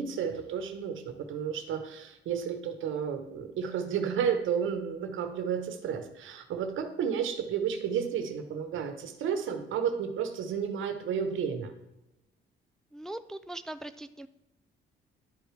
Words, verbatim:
это тоже нужно, потому что если кто-то их раздвигает, то он накапливается стресс. А вот как понять, что привычка действительно помогает со стрессом, а вот не просто занимает твое время? Ну, тут можно обратить